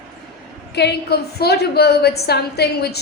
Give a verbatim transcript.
getting comfortable with something which